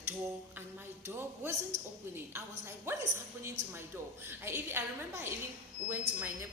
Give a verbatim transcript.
door, and my door wasn't opening. I was like, what is happening to my door? I even I remember I even went to my neighbor